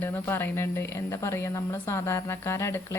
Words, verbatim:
എന്ന് പറയുന്നുണ്ട്. എന്താ പറയുക, നമ്മൾ സാധാരണക്കാരെ അടുക്കള